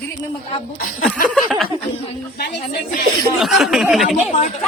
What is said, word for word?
Dili may mag-abot. Balik sa